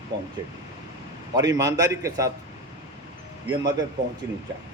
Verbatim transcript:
पहुँचेगी और ईमानदारी के साथ ये मदद पहुँचनी चाहिए।